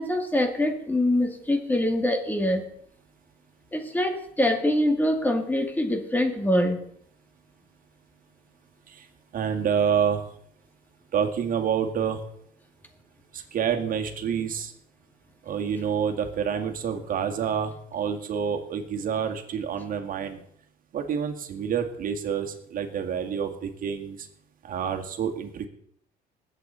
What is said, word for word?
of sacred mystery filling the air. It's like stepping into a completely different world. And uh, talking about uh, scared mysteries, uh, you know, the pyramids of Gaza, also uh, Giza are still on my mind. But even similar places like the Valley of the Kings are so intricate